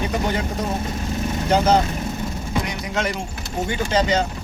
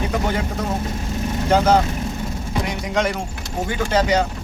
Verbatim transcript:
ਇੱਕ ਪ੍ਰੋਜੈਕਟ ਤੋਂ ਜਾਂਦਾ ਪ੍ਰੇਮ ਸਿੰਘ ਵਾਲੇ ਨੂੰ ਉਹ ਵੀ ਟੁੱਟਿਆ ਪਿਆ।